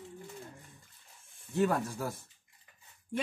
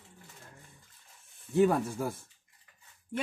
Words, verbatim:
जी भन्छस् दोस्